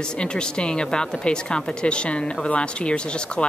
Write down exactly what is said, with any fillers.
What's interesting about the PACE competition over the last two years is just collaboration.